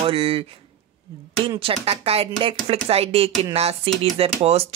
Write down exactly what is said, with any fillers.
Din Chataka Netflix I D kinna series er post